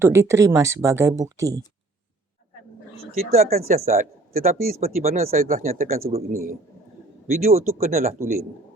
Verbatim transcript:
untuk diterima sebagai bukti. Kita akan siasat, tetapi seperti mana saya telah nyatakan sebelum ini, video itu kenalah tulen.